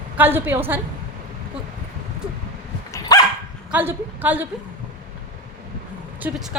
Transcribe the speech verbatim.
కాలు చూపి ఒకసారి, కాలు చూపి కాలు చూపి చూపించు.